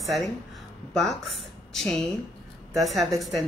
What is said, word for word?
setting. Box chain does have the extended